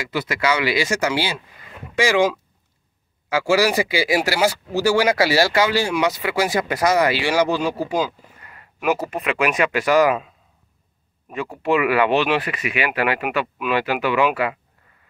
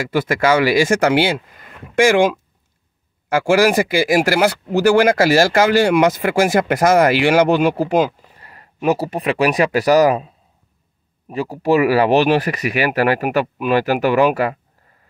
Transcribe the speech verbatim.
este cable, ese también. Pero acuérdense que entre más de buena calidad el cable, más frecuencia pesada. Y yo en la voz no ocupo, no ocupo frecuencia pesada. Yo ocupo la voz, no es exigente, no hay tanta, no hay tanta bronca.